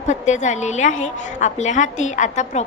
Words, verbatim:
फत्ते झालेले आहे. आपल्या हाती आता प्रॉपर